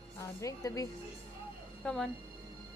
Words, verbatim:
Uh, drink the beef. Come on.